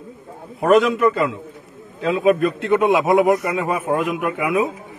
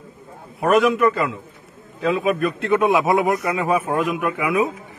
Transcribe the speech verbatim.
ষড়যন্ত্ৰৰ কাৰণেও তেওঁলোকৰ ব্যক্তিগত লাভালাভৰ কাৰণে হোৱা ষড়যন্ত্ৰৰ কাৰণেও